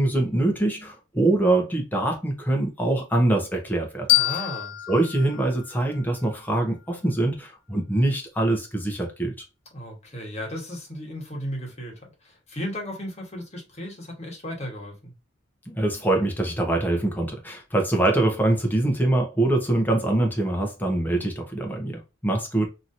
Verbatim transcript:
sind nötig oder die Daten können auch anders erklärt werden. Ah, Solche Hinweise zeigen, dass noch Fragen offen sind und nicht alles gesichert gilt. okay. Ja, das ist die Info, die mir gefehlt hat. Vielen Dank auf jeden Fall für das Gespräch. Das hat mir echt weitergeholfen. Es freut mich, dass ich da weiterhelfen konnte. Falls du weitere Fragen zu diesem Thema oder zu einem ganz anderen Thema hast, dann melde dich doch wieder bei mir. Mach's gut.